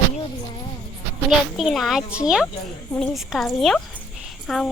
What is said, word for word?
இங்கே ஒருத்திகள் ஆச்சியும் முனிஸ்காவையும் அவங்க